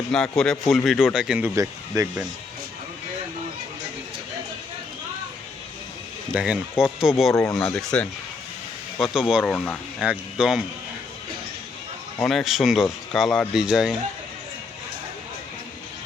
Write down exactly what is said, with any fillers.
না করে ফুল ভিডিওটা কিন্তু দেখবেন। দেখেন কত বড় ওড়না, দেখছেন কত বড় ওড়না, একদম অনেক সুন্দর কালার ডিজাইন।